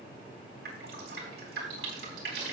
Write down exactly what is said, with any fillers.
(no speech)